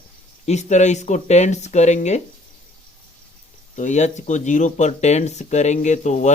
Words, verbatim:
इस तरह इसको टेंस करेंगे तो एच को जीरो पर टेंस करेंगे तो वन